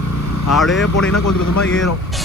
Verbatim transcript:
அப்படியே போனீங்கன்னா கொஞ்சம் கொஞ்சமாக ஏறும்.